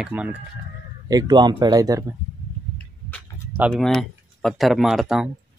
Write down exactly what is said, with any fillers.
एक मन कर एक टू आम पेड़ा इधर पे। अभी मैं पत्थर मारता हूँ।